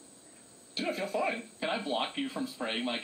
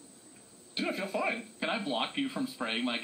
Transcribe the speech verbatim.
Dude, I feel fine. Can I block you from spraying my